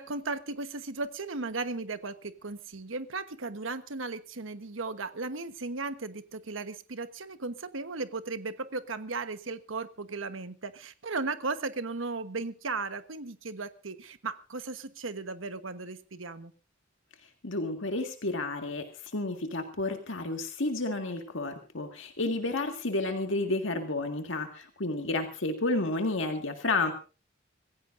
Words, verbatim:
raccontarti questa situazione e magari mi dai qualche consiglio. In pratica, durante una lezione di yoga, la mia insegnante ha detto che la respirazione consapevole potrebbe proprio cambiare sia il corpo che la mente, però è una cosa che non ho ben chiara, quindi chiedo a te, ma cosa succede davvero quando respiriamo? Dunque, respirare significa portare ossigeno nel corpo e liberarsi dell'anidride carbonica, quindi grazie ai polmoni e al diaframma.